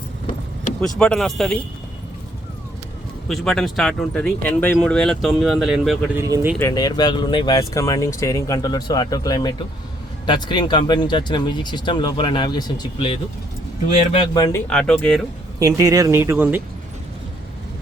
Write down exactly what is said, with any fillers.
Push button వస్తుంది, push button start ఉంటుంది. ఎనభై మూడు వేల తొమ్మిది వందల ఎనభై ఒకటి తిరిగింది. రెండు ఎయిర్ బ్యాగులు ఉన్నాయి, voice commanding, steering controllers, auto climate, touch screen, company నుంచి వచ్చిన మ్యూజిక్ సిస్టమ్, లోపల నావిగేషన్ చిప్ లేదు. టూ ఎయిర్ బ్యాగ్ బండి, ఆటో గేరు, ఇంటీరియర్ నీట్గా ఉంది.